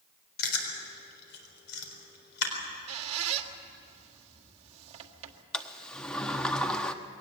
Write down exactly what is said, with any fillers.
(no speech)